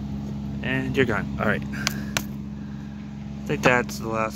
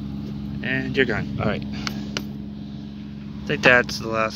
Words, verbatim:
And you're done. All right. I think that's the last